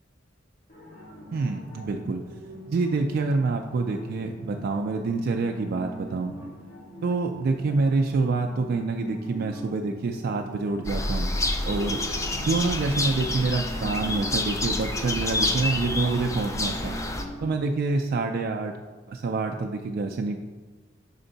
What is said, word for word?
हुँ, बिल्कुल। जी, देखिए अगर मैं आपको देखिए बताऊँ मेरे दिनचर्या की बात बताऊँ, तो देखिए मेरी शुरुआत तो कहीं न कहीं देखिए मैं सुबह देखिए सात बजे उठ जाता हूँ और क्यों ना जैसे मैं देखिए मेरा काम ही होता है देखिए दफ़्तर मेरा देखिए ना मुझे नौ बजे पहुँचना होता है। तो मैं देखिए साढ़े आठ सवा आठ तक देखिए घर से निक